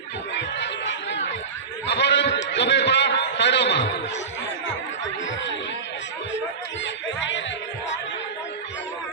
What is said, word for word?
Apa kami para saya dama.